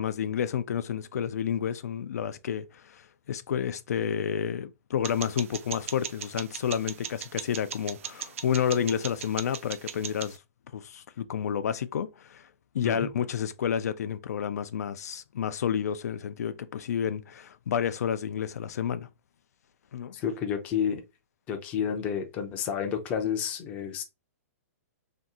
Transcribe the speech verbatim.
más de inglés, aunque no son escuelas bilingües, son la verdad es que escue- este, programas un poco más fuertes. O sea, antes solamente casi casi era como una hora de inglés a la semana para que aprendieras pues lo- como lo básico. Y ya Ujú. muchas escuelas ya tienen programas más, más sólidos en el sentido de que pues sí ven varias horas de inglés a la semana, ¿no? Sí, porque yo aquí, yo aquí donde, donde estaba viendo clases,